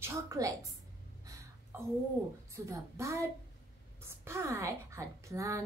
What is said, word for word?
chocolates. Oh, so the bad spy had planned